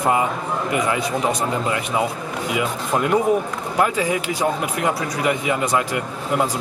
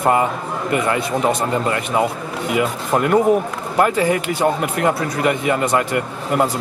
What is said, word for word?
Fahrbereich und aus anderen Bereichen auch hier von Lenovo. Bald erhältlich auch mit Fingerprint Reader hier an der Seite, wenn man so